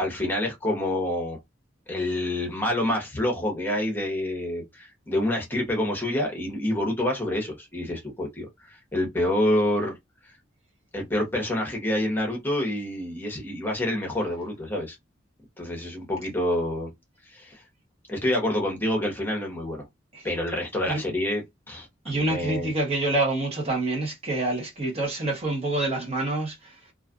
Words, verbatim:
al final es como el malo más flojo que hay de, de una estirpe como suya, y, y Boruto va sobre esos. Y dices tú, pues tío, el peor, el peor personaje que hay en Naruto y, y, es, y va a ser el mejor de Boruto, ¿sabes? Entonces es un poquito... Estoy de acuerdo contigo que al final no es muy bueno, pero el resto de la serie... Y una eh... crítica que yo le hago mucho también es que al escritor se le fue un poco de las manos